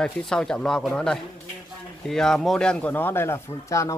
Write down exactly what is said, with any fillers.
Phía sau chạm loa của nó đây thì uh, model của nó đây là Full Channel